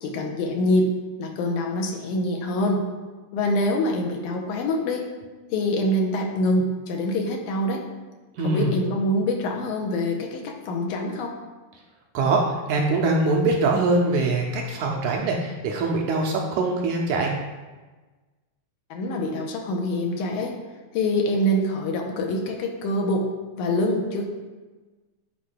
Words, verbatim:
Chỉ cần giảm nhịp là cơn đau nó sẽ nhẹ hơn. Và nếu mà em bị đau quá mức đi, thì em nên tạm ngừng cho đến khi hết đau đấy. Không biết em Ừm, có muốn biết rõ hơn về các cái cách phòng tránh không? có, em cũng đang muốn biết rõ hơn về cách phòng tránh này để không bị đau sốc không khi em chạy. Tránh mà bị đau sốc hông khi em chạy ấy, thì em nên khởi động kỹ các cái cơ bụng và lưng trước